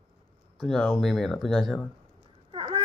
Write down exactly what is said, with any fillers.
Punya Umi Mira, punya siapa?